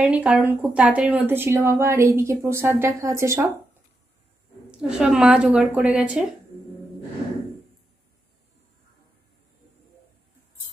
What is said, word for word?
কারণ খুব তাড়াতাড়ির মধ্যে ছিল বাবা। আর এইদিকে প্রসাদ রাখা আছে, সব সব মা জোগাড় করে গেছে।